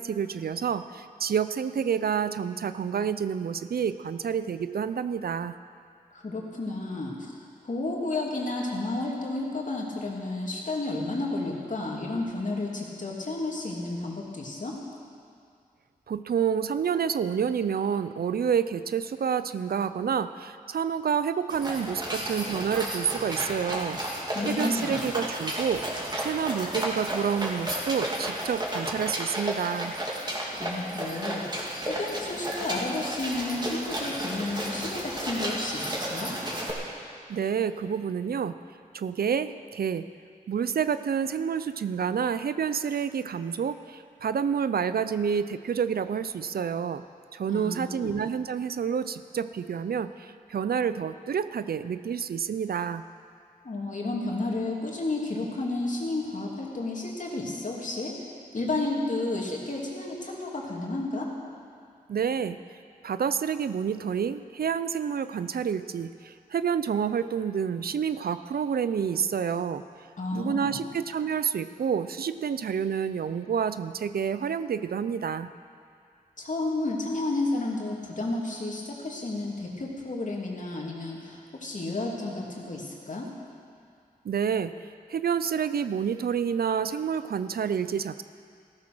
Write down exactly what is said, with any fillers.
플라스틱을 줄여서 지역 생태계가 점차 건강해지는 모습이 관찰이 되기도 한답니다. 그렇구나. 보호구역이나 정화활동 효과가 나타나려면 시간이 얼마나 걸릴까? 이런 변화를 직접 체험할 수 있는 방법도 있어? 보통 삼 년에서 오 년이면 어류의 개체 수가 증가하거나 산호가 회복하는 모습 같은 변화를 볼 수가 있어요. 해변 음, 쓰레기가 줄고 새나 물고기가 돌아오는 모습도 직접 관찰할 수 있습니다. 아, 그래. 해변 소식을 알아볼 수 있는 힌트를 받는 시기 같은 게 혹시 있을까? 네, 그 부분은요. 조개, 게, 물새 같은 생물수 증가나 해변 쓰레기 감소, 바닷물 맑아짐이 대표적이라고 할 수 있어요. 전후 사진이나 아. 현장 해설로 직접 비교하면 변화를 더 뚜렷하게 느낄 수 있습니다. 어, 이런 변화를 꾸준히 기록하는 시민 과학 활동이 실제로 있어, 혹시? 일반인도 쉽게 참- 참여가 가능한가? 네, 바다 쓰레기 모니터링, 해양 생물 관찰 일지, 해변 정화 활동 등 시민 과학 프로그램이 있어요. 누구나 쉽게 아, 참여할 수 있고 수집된 자료는 연구와 정책에 활용되기도 합니다. 처음 참여하는 사람도 부담 없이 시작할 수 있는 대표 프로그램이나 아니면 혹시 유효점 같은 거 있을까? 네, 해변 쓰레기 모니터링이나 생물 관찰 일지 작성,